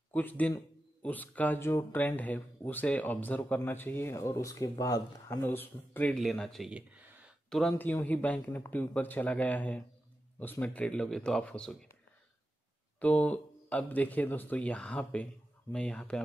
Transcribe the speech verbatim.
कुछ दिन उसका जो ट्रेंड है उसे ऑब्जर्व करना चाहिए और उसके बाद हमें उसमें ट्रेड लेना चाहिए। तुरंत यूं ही बैंक निफ्टी ऊपर चला गया है, उसमें ट्रेड लोगे तो आप फंसोगे। तो अब देखिए दोस्तों, यहाँ पे मैं यहाँ पे